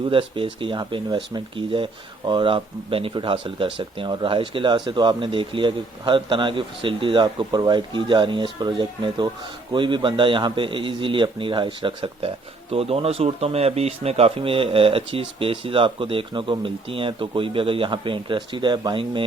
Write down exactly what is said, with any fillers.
To the space कि यहाँ पे इन्वेस्टमेंट की जाए और आप बेनिफिट हासिल कर सकते हैं। और रहाइश के लिहाज से तो आपने देख लिया कि हर तरह की फैसिलिटीज़ आपको प्रोवाइड की जा रही हैं इस प्रोजेक्ट में, तो कोई भी बंदा यहाँ पे इजीली अपनी रहाइश रख सकता है। तो दोनों सूरतों में अभी इसमें काफ़ी अच्छी स्पेसेस आपको देखने को मिलती हैं। तो कोई भी अगर यहाँ पे इंटरेस्टेड है बाइंग में